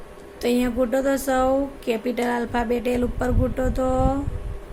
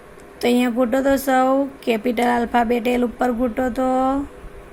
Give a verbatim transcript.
તો અહીંયા ઘૂંટો તો સૌ કેપિટલ આલ્ફાબેટ એલ ઉપર ઘૂંટો તો